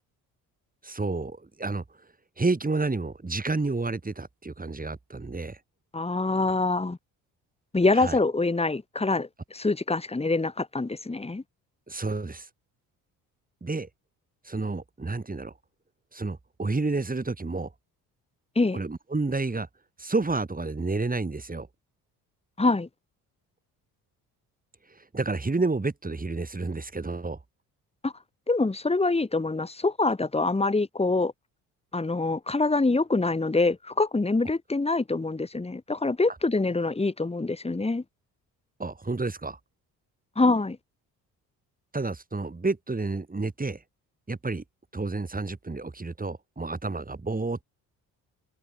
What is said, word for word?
そう、あの、兵役も何も時間に追われてたっていう感じがあったんで、ああ、やらはい。ざるを得ないから、数時間しか寝れなかったんですね。そうです。で、その、なんて言うんだろう、その、お昼寝する時も、ええ、これ問題が、ソファーとかで寝れないんですよ。はい。だから昼寝もベッドで昼寝するんですけど、あ、でもそれはいいと思います。ソファーだとあまりこう、あの、体に良くないので、深く眠れてないと思うんですよね。だからベッドで寝るのはいいと思うんですよね。あ、ほんとですか？はい。ただ、その、ベッドでね寝て、やっぱり当然さんじゅっぷんで起きると、もう頭がぼーっ